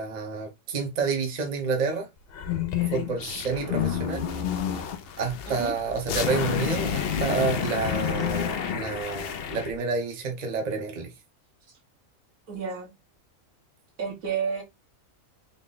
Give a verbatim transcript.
la quinta división de Inglaterra, okay. Fútbol semiprofesional, hasta, o sea, de Reino Unido, hasta la, la, la primera división, que es la Premier League. Ya. Yeah. ¿En qué,